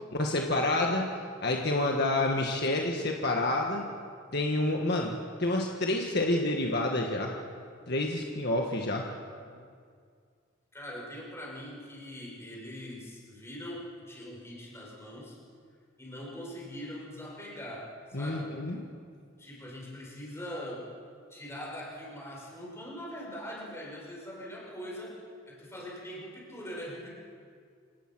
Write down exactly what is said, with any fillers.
uma separada, aí tem uma da Michelle separada, tem um, mano, tem umas três séries derivadas já, três spin-offs já. Cara, eu tenho pra mim que eles viram, tinham um hit nas mãos e não conseguiram desapegar, sabe? Uhum. Tipo, a gente precisa tirar daqui o máximo, quando na verdade, velho, às vezes a melhor coisa é tu fazer que nem ruptura, né?